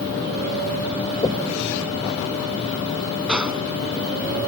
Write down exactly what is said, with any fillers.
(no speech)